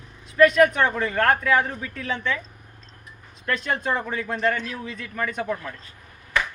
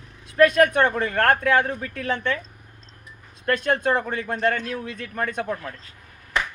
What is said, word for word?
Special soda ಕುಡಿಲಿ, ರಾತ್ರಿ ಆದರೂ ಬಿಟ್ಟಿಲ್ಲಂತೆ. Special soda ಕುಡಿಲಿಕ್ಕೆ ಬಂದರೆ ನೀವು ವಿಸಿಟ್ ಮಾಡಿ, ಸಪೋರ್ಟ್ ಮಾಡಿ.